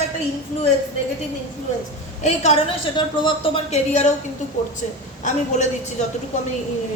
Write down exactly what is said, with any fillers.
একটা influence, negative influence, এই কারণে সেটার প্রভাব তোমার কেরিয়ারেও কিন্তু পড়ছে। আমি বলে দিচ্ছি যতটুকু আমি